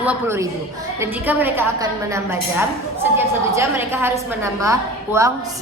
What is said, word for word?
dua puluh ribu. Dan jika mereka akan menambah jam, setiap satu jam mereka harus menambah uang